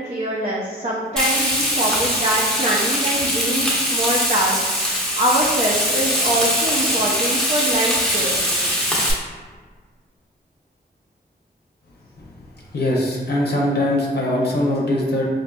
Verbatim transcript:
careless. Sometimes we forget that planning and doing small tasks ourselves is also important for landscape. Yes, and sometimes I also notice that